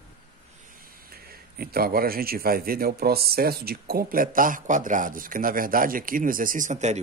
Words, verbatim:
Então agora a gente vai ver, né, o processo de completar quadrados, porque na verdade aqui no exercício anterior